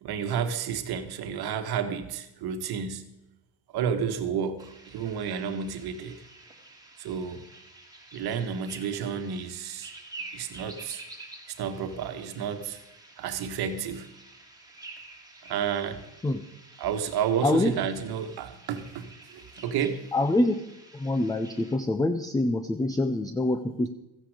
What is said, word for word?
When you have systems, when you have habits, routines, all of those will work even when you are not motivated. So relying on motivation is is not it's not proper. It's not as effective. And Hmm. I was I will I also will say need, that you know uh, okay. I will need it more light because of when you say motivation is not what people